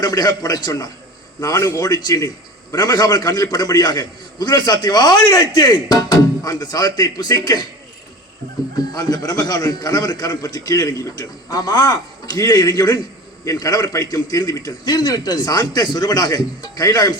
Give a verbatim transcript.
பட சொன்னார். நானும் ஓடிச்சேன். பிரம்மகாவல் கண்ணில் படும்படியாக குதிரை சாத்தி வாரி வைத்தேன். அந்த சாதத்தை புசிக்க அந்த பிரம்மகாவலன் கணவர் கரம் பற்றி கீழே இறங்கி விட்டது. ஆமா, கீழே இறங்கியவுடன் என் கணவர் பைத்தியம் தீர்ந்து விட்டது தீர்ந்து விட்டது சாந்த சுரவனாக கைலாயம்